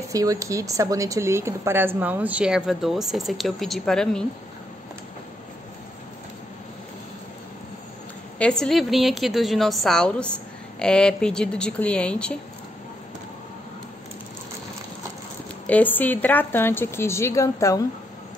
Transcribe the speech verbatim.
Fio aqui de sabonete líquido para as mãos de erva doce. Esse aqui eu pedi para mim. Esse livrinho aqui dos dinossauros é pedido de cliente. Esse hidratante aqui gigantão